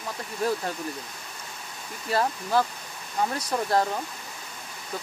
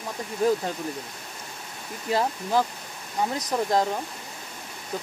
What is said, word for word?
মাতা কিভাবে উদ্ধার করে গেল কি কিয়া ভীমা কামরেশ্বর যার